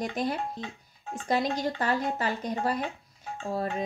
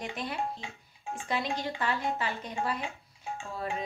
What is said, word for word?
लेते हैं। इसगाने की जो ताल है ताल कहरवा है और